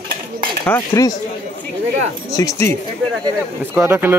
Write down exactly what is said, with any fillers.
हाँ three sixty इसको आधा किलो